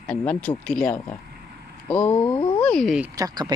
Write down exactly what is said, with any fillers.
อันวันศุกร์ที่แล้วค่ะโอ้ยจักเข้าไป